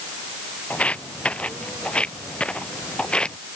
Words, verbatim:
(no speech)